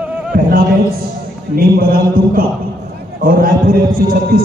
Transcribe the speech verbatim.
पहला मैच नीम बादाम तुर्का और रायपुर एफसी छत्तीस